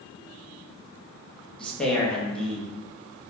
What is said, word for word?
Stare and lean.